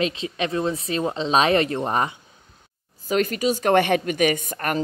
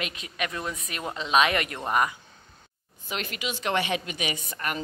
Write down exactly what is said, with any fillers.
make everyone see what a liar you are. So if he does go ahead with this and